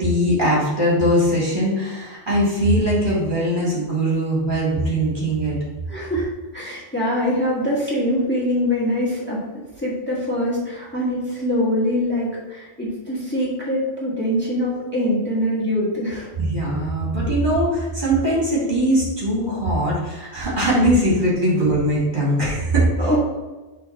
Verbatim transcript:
tea after those sessions. I feel like a wellness guru while drinking it. Yeah, I have the same feeling when I s- up- sip the first and it's slowly like it's the secret potential of eternal youth. Yeah, but you know, sometimes the tea is too hot and I secretly burn my tongue.